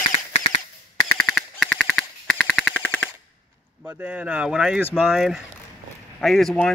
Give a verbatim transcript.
But then uh, when I use mine, I use one